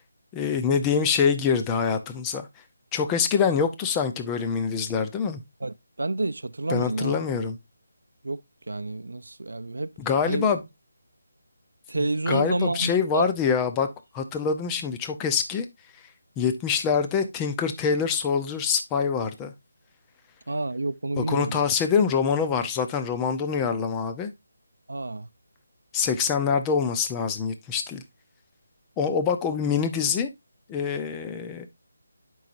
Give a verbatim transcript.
e, ne diyeyim şey girdi hayatımıza. Çok eskiden yoktu sanki böyle mini diziler değil mi? Ha, ben de hiç Ben hatırlamıyorum ya. hatırlamıyorum. Yok yani nasıl yani hep böyle Galiba televizyon galiba bir şey zamanında vardı ya, bak hatırladım şimdi, çok eski. yetmişlerde Tinker Tailor Soldier Spy vardı. aa yok onu Bak onu bilmiyorum. tavsiye ederim, romanı var. Zaten romandan uyarlama abi. Aa seksenlerde olması lazım, yetmiş değil. O, o bak o bir mini dizi. Ee,